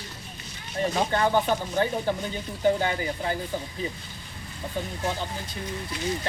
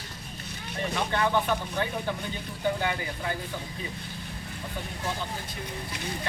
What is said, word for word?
nó cao ba sắt tầm đấy đôi tầm nó như tôi tơ đa để trai lên sập hiệp và phân con ấp lên chư chỉ như